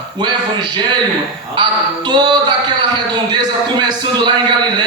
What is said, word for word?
o Evangelho a toda aquela redondeza, começando lá em Galileia.